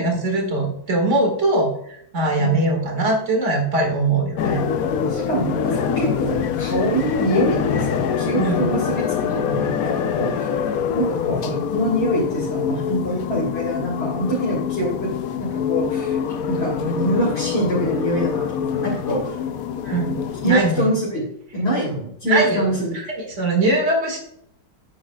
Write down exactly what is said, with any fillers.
がするとって思うと、ああ、やめようかなっていうのはやっぱり思うよね。しかもなんかさ、結構顔に家にさ、結構結びつくの。なんかこの匂いってさ、今でこれでなんかあの時の記憶、なんかこう、なんか入学式の時の匂いだなと思って、なんかこう、うん、記憶と結び、ないの？記憶と結び。その入学式